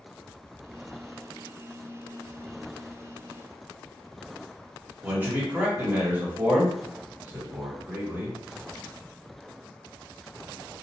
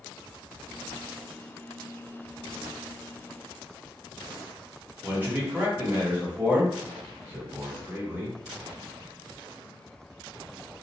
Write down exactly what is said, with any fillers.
One should be correcting matters of form, said Warren gravely.